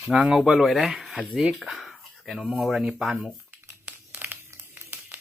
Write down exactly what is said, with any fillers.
nga ngau ba loi đấy hạt zik cái nó mong ra ni pan muk